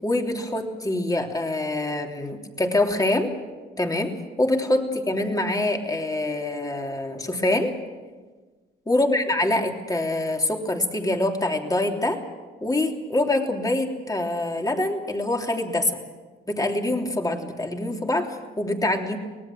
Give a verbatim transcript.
وبتحطي آم، كاكاو خام. تمام. وبتحطي كمان معاه آه، شوفان، وربع معلقة آه، سكر ستيفيا اللي هو بتاع الدايت ده، وربع كوباية آه، لبن اللي هو خالي الدسم. بتقلبيهم في بعض، بتقلبيهم في بعض وبتعجني